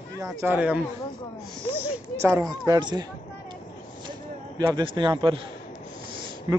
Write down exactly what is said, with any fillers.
यहाँ चाह रहे हम चारों हाथ पैर से। ये आप देखते हैं यहाँ पर